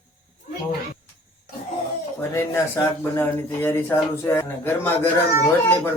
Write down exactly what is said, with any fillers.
પનીરના શાક બનાવવાની તૈયારી ચાલુ છે અને ગરમા ગરમ રોટલી પણ